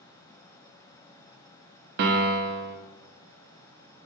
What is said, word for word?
(no speech)